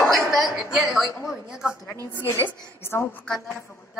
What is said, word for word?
cuentan el día de hoy, hemos venido a capturar infieles, estamos buscando a la facultad